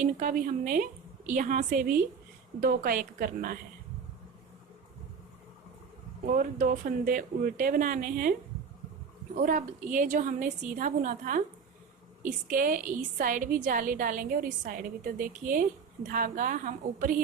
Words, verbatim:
इनका भी हमने यहाँ से भी दो का एक करना है और दो फंदे उल्टे बनाने हैं। और अब ये जो हमने सीधा बुना था इसके इस साइड भी जाली डालेंगे और इस साइड भी। तो देखिए धागा हम ऊपर ही